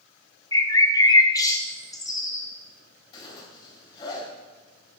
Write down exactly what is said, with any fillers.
(no speech)